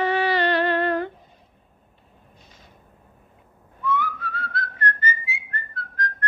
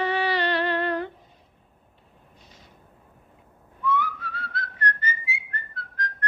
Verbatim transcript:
(no speech)